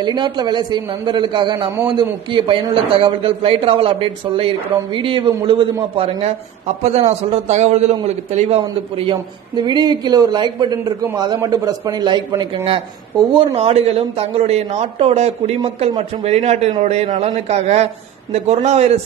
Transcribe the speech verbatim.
வெளிநாட்டில் வேலை செய்யும் நண்பர்களுக்காக நம்ம வந்து முக்கிய பயனுள்ள தகவல்கள் ஃப்ளைட் டிராவல் அப்டேட் சொல்ல இருக்கிறோம். வீடியோவை முழுவதுமா பாருங்க, அப்பதான் நான் சொல்ற தகவல்கள் உங்களுக்கு தெளிவா வந்து புரியும். இந்த வீடியோ கீழே ஒரு லைக் பட்டன் இருக்கும், அதை மட்டும் பிரஸ் பண்ணி லைக் பண்ணிக்கோங்க. ஒவ்வொரு நாடுகளும் தங்களுடைய நாட்டோட குடிமக்கள் மற்றும் வெளிநாட்டினுடைய நலனுக்காக இந்த கொரோனா வைரஸ்